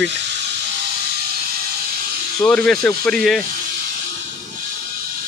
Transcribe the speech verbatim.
सौ रुपये से ऊपर ही है।